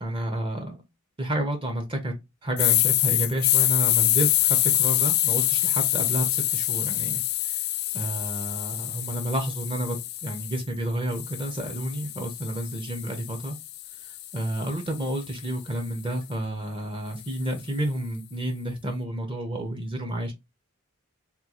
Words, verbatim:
أنا في حاجة برضه عملتها كانت حاجة أنا شايفها إيجابية شوية، إن أنا لمّا نزلت خدت القرار ده ما قُلتش لحد قبلها بست شهور يعني. آآ هُم لمّا لاحظوا إن أنا بت يعني جسمي بيتغيّر وكده سألوني، فقُلت أنا بانزل الgym بقى لي فترة. آآ قالوا لي: "طَب ما قُلتش ليه؟" وكلام من ده. ففي ن في منهم اتنين اهتموا بالموضوع وبقوا ينزلوا معايا.